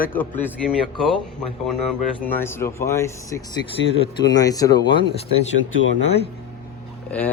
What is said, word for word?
Please give me a call. My phone number is nine zero five, six six zero, two nine zero one, extension two oh nine.